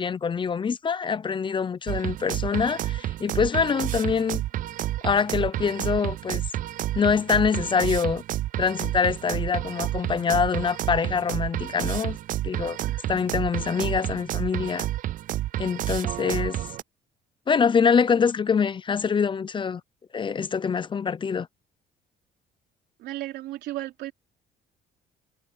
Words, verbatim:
bien conmigo misma, he aprendido mucho de mi persona y pues bueno, también ahora que lo pienso, pues no es tan necesario transitar esta vida como acompañada de una pareja romántica, ¿no? Digo, también tengo a mis amigas, a mi familia, entonces, bueno, a final de cuentas creo que me ha servido mucho eh, esto que me has compartido. Me alegra mucho, igual pues